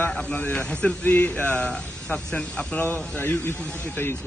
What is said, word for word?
আপনাদের hassle free চাচ্ছেন, আপনারাও ইউটিউব সেটা